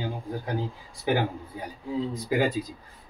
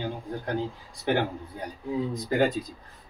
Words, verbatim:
Eu não fazer cani esperando, diale. Espera chic chic.